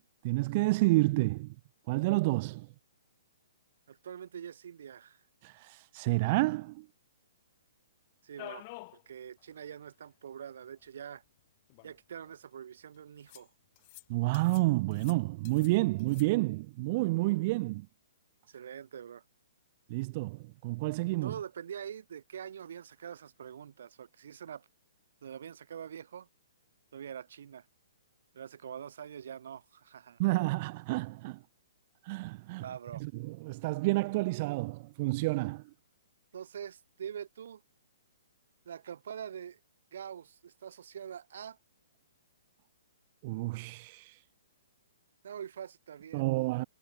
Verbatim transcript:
Tienes que decidirte. ¿Cuál de los dos? Actualmente ya es India. ¿Será? Sí, no, bro, no. Porque China ya no es tan poblada. De hecho, ya, ya quitaron esa prohibición de un hijo. Wow, bueno, muy bien, muy bien, muy, muy bien. Excelente, bro. Listo. ¿Con cuál seguimos? Todo dependía ahí de qué año habían sacado esas preguntas. Porque si es una, lo habían sacado a viejo, todavía era China. Pero hace como dos años ya no. Ah, bro. Estás bien actualizado. Funciona. Entonces, dime tú, la campana de Gauss está asociada a... Uy. Está muy fácil también. No,